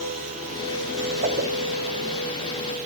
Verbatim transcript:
(no speech)